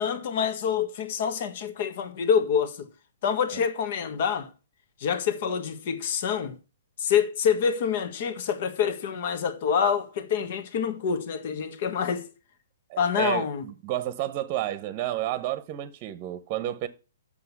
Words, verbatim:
tanto, mas o ficção científica e vampiro eu gosto. Então vou te É. recomendar, já que você falou de ficção, você, você vê filme antigo, você prefere filme mais atual? Porque tem gente que não curte, né? Tem gente que é mais... Ah, É, não... gosta só dos atuais, né? Não, eu adoro filme antigo. Quando eu penso